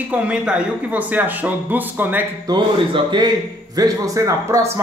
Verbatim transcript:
E comenta aí o que você achou dos conectores, ok? Vejo você na próxima.